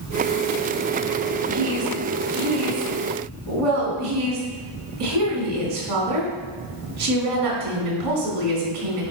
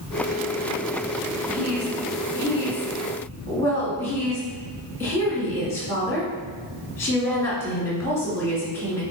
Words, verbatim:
He's, he's, well, he's, here he is, Father. She ran up to him impulsively as he came in.